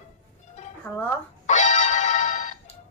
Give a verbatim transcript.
Halo?